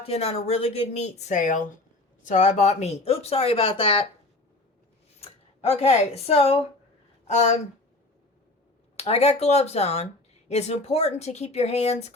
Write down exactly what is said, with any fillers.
in on a really good meat sale, so I bought meat. Oops, sorry about that. Okay, so um, I got gloves on. It's important to keep your hands